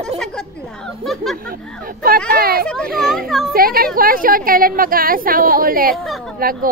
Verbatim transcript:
Sagot lang. Patay. Second question, kailan mag-aasawa ulit? Lagot.